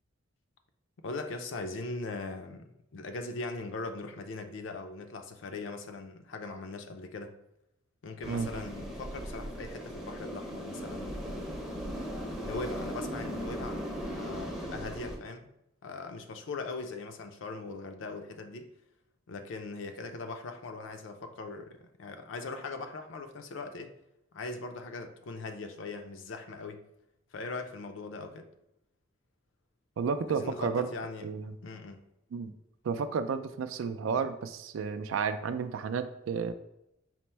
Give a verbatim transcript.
بقول لك يس عايزين آه، الأجازة دي يعني نجرب نروح مدينة جديدة أو نطلع سفرية مثلا حاجة ما عملناش قبل كده. ممكن مم. مثلا بفكر بصراحة في أي حتة في البحر الأحمر مثلا. نويبع أنا بسمع إن نويبع تبقى هادية فاهم. آه، مش مشهورة قوي زي مثلا شرم والغردقة والحتت دي. لكن هي كده كده بحر أحمر وأنا عايز أفكر يعني عايز أروح حاجة بحر أحمر وفي نفس الوقت إيه عايز برضه حاجة تكون هادية شوية مش زحمة قوي. فإيه رأيك في الموضوع ده أو كده؟ والله كنت عايزين بفكر نخطط برضه يعني. في م -م. مم. كنت بفكر برضه في نفس الحوار، بس آه، مش عارف، عندي امتحانات آه،